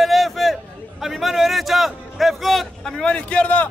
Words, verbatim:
L F a mi mano derecha, F God a mi mano izquierda.